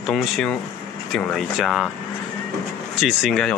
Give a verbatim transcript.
东兴订了一家，这次应该要